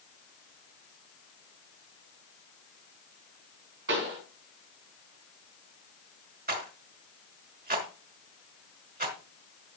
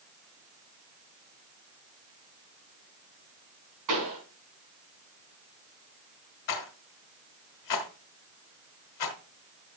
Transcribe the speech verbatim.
(no speech)